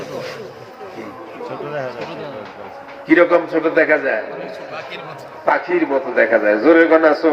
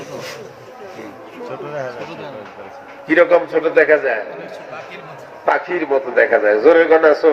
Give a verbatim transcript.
কিরকম ছোট দেখা যায়? পাখির মতো দেখা যায়। জোরে গনা